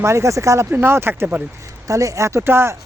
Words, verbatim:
মালিক কাছে কাল আপনি নাও থাকতে পারেন, তাহলে এতটা